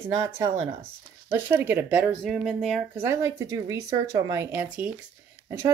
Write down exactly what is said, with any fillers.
It's not telling us. Let's try to get a better zoom in there, because I like to do research on my antiques and try